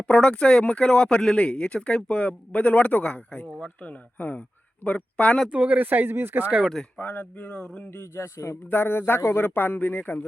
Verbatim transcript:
प्रोडक्टचं मक्याला वापरलेलं आहे, याच्यात काही बदल वाटतो का? काही वाटतोय ना. हां, बरं पानात वगैरे साईज बीज कसं काय वाटतंय? पानात बी रुंदी जास्त दाखवा बरं पान बिन एखादं.